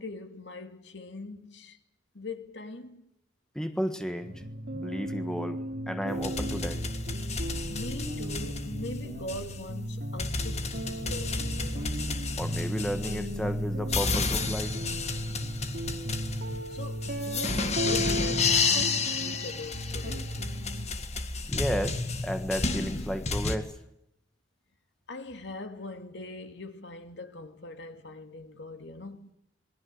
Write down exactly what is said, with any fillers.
might change with time. People change, belief evolve, and I am open to that. Me too. Maybe God wants us to keep learning. Or maybe learning itself is the purpose of life. So let's reflect on each other's stories. Yes, and that feelings like progress. I have one day you find the comfort I find in God, you know.